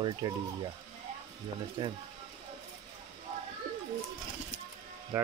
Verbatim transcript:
teddy bear. You understand?